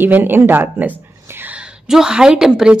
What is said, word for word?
even in darkness. जो high temperature